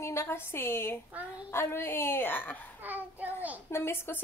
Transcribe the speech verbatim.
Hindi na kasi, ano eh, ah, na-miss ko si